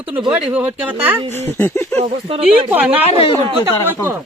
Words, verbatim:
তুমি বড়ি হট কে বাতা অবস্থা কি কয় না রে কথা